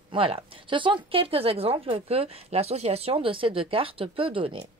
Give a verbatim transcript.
Voilà, ce sont quelques exemples que l'association de ces deux cartes peut donner.